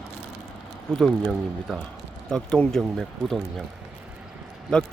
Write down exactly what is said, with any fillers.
부덕령입니다. 낙동정맥 부덕령. 낙